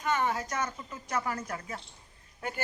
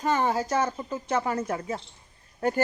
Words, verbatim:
ਥਾਂ ਹੈ ਚਾਰ ਫੁੱਟ ਉੱਚਾ ਪਾਣੀ ਚੜ ਗਿਆ।